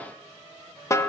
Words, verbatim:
(no speech)